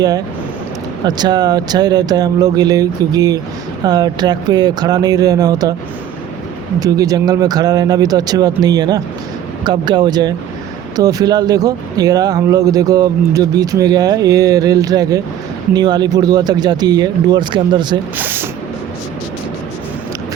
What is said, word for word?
है अच्छा अच्छा ही रहता है हम लोग के लिए, क्योंकि ट्रैक पे खड़ा नहीं रहना होता, क्योंकि जंगल में खड़ा रहना भी तो अच्छी बात नहीं है ना, कब क्या हो जाए। तो फ़िलहाल देखो ये रहा, हम लोग देखो जो बीच में गया है ये रेल ट्रैक है, न्यू अलीपुरद्वार तक जाती है डुअर्स के अंदर से।